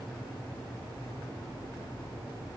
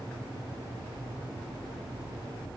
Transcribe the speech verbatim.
(no speech)